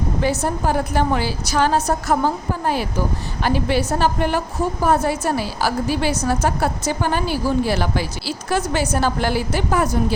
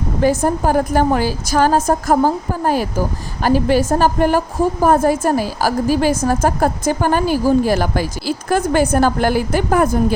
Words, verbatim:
बेसन परतल्यामुळे छान असा खमंगपणा येतो आणि बेसन आपल्याला खूप भाजायचं नाही, अगदी बेसनाचा कच्चेपणा निघून गेला पाहिजे इतकंच बेसन आपल्याला इथे भाजून घ्या.